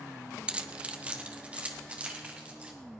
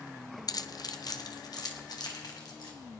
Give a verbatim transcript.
(no speech)